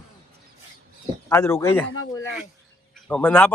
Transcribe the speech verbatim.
આજ રોકાઈ જાય મને ના